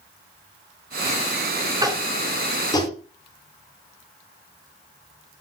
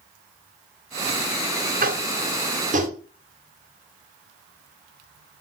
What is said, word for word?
(no speech)